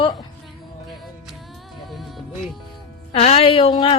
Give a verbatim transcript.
Ay, oo nga.